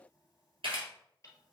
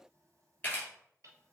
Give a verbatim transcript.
(no speech)